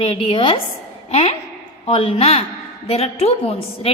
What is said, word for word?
radius and ulna. There are two bones.